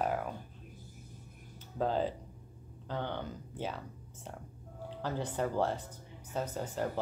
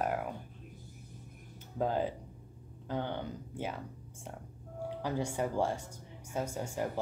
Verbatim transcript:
So, but, um, yeah, so I'm just so blessed. So, so, so blessed.